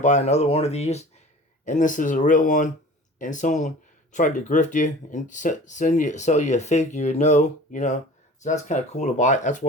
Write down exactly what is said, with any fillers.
buy another one of these, and this is a real one, and someone tried to grift you and send you, sell you a fake, you would know, you know. So that's kind of cool to buy. That's why